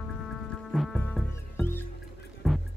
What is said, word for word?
(no speech)